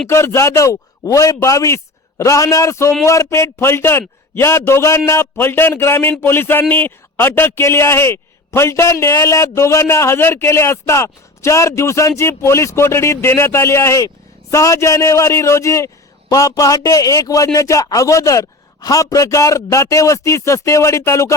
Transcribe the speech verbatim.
शंकर जाधव वय बावीस राहणार सोमवार पेठ फलटण या दोघांना फलटण ग्रामीण पोलिसांनी अटक केली आहे। फलटण न्यायालयात दोघांना हजर केले असता चार दिवसांची पोलीस कोठडी देण्यात आली आहे। सहा जानेवारी रोजी पहाटे एक वाजण्याच्या अगोदर हा प्रकार दातेवस्ती सस्तेवाडी तालुका